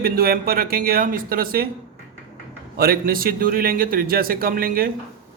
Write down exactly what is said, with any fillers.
बिंदु एम पर रखेंगे हम इस तरह से और एक निश्चित दूरी लेंगे, त्रिज्या से कम लेंगे